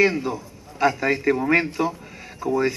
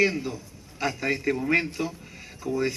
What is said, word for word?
Hasta este momento, como decía,